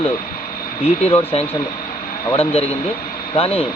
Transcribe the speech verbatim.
BT road sanction అవ్వడం జరిగింది. కానీ